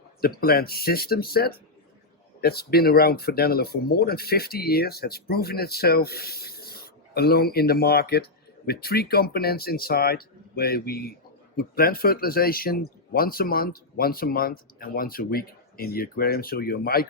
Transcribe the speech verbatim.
The plant system set, that's been around for Denler for more than fifty years, has proven itself along in the market with three components inside, where we put plant fertilization once a month, once a month, and once a week in the aquarium. So your micro